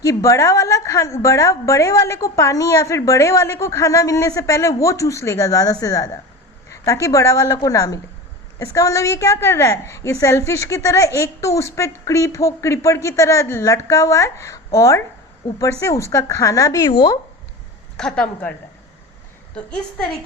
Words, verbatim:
कि बड़ा वाला खाना बड़ा बड़े वाले को पानी या फिर बड़े वाले को खाना मिलने से पहले वो चूस लेगा ज़्यादा से ज़्यादा, ताकि बड़ा वाला को ना मिले। इसका मतलब ये क्या कर रहा है, ये सेल्फिश की तरह एक तो उस पर क्रीप हो क्रीपर की तरह लटका हुआ है और ऊपर से उसका खाना भी वो खत्म कर रहा है। तो इस तरीके